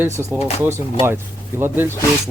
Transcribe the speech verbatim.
Владельцы Славсосин Лайт. Филадельфия